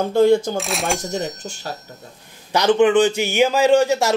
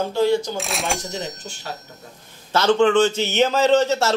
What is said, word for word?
দামটা হয়ে যাচ্ছে মাত্র বাইশ হাজার একশো ষাট টাকা। তার উপরে রয়েছে ইএমআই রয়েছে, তার